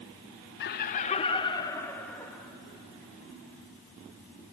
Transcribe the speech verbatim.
(no speech)